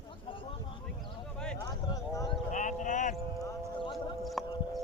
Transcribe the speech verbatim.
Sabaran.